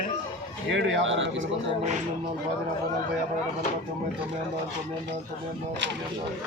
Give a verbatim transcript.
ఏడు యాభై నలభై తొంభై ఎనిమిది వందల పది నలభై నలభై యాభై అరవై తొంభై తొమ్మిది వందల తొమ్మిది వందల తొమ్మిది వందల తొమ్మిది వందల